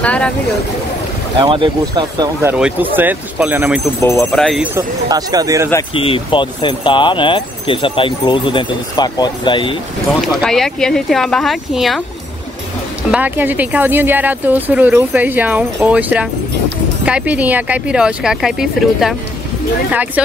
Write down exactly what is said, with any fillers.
Maravilhoso. É uma degustação zero oitocentos, Poliana é muito boa para isso. As cadeiras aqui pode sentar, né? Porque já tá incluso dentro dos pacotes aí. Vamos pagar. Aí aqui a gente tem uma barraquinha. A barraquinha a gente tem caldinho de aratu, sururu, feijão, ostra, caipirinha, caipirosca, caipifruta. Aqui